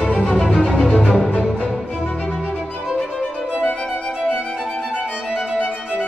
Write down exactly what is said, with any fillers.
(no speech)